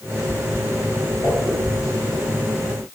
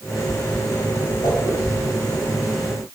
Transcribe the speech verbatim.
(no speech)